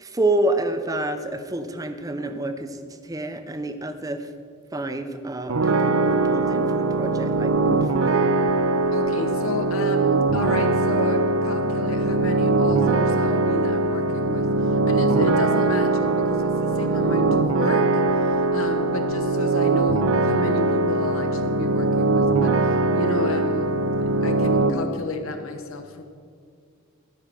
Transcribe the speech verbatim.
Four of ours are full-time permanent workers here, and the other five are pulled in for the project like we would for. Okay, so um, all right, so calculate how many authors that will be that I'm working with, and it, it doesn't matter because it's the same amount of work, um, but just so as I know how many people I'll actually be working with, but you know, um, I can calculate that myself.